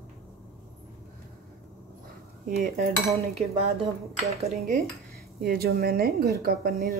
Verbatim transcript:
ये ऐड होने के बाद हम क्या करेंगे, ये जो मैंने घर का पनीर